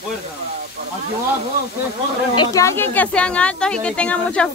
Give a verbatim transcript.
fuerza. Es que alguien que sean altos y que tengan mucha